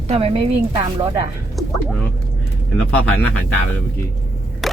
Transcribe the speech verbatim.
ทำไมไม่วิ่งตามรถอ่ะเห็นแล้วพ่อผ่านหน้าผ่านตาไปเลยเมื่อกี้